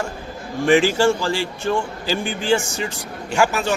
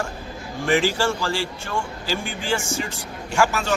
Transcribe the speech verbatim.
medical कॉलेजच्यो M B B S seats ह्या पांच